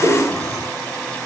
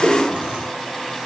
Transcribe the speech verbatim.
(no speech)